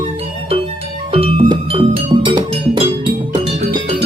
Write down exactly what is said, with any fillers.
(no speech)